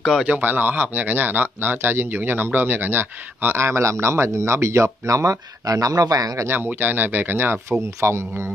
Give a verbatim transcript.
cơ chứ không phải là hóa học nha cả nhà. Đó, đó chai dinh dưỡng cho nấm rơm nha cả nhà. À, ai mà làm nấm mà nó bị dợp nấm á, là nấm nó vàng cả nhà, mua chai này về cả nhà phun phòng